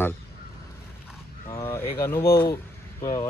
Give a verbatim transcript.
एक अनुभव